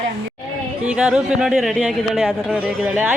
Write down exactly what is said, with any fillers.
ಈಗ ರೂಪಿ ನೋಡಿ ರೆಡಿ ಆಗಿದ್ದಾಳೆ, ಯಾವ ಥರ ರೆಡಿ ಆಗಿದ್ದಾಳೆ.